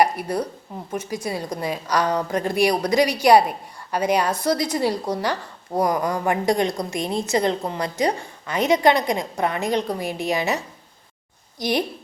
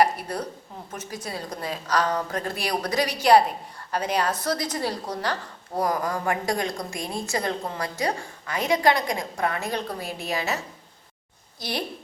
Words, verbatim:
ഇത് പുഷ്പിച്ചു നിൽക്കുന്ന, പ്രകൃതിയെ ഉപദ്രവിക്കാതെ അവരെ ആസ്വദിച്ചു നിൽക്കുന്ന വണ്ടുകൾക്കും തേനീച്ചകൾക്കും മറ്റ് ആയിരക്കണക്കിന് പ്രാണികൾക്കും വേണ്ടിയാണ് ഈ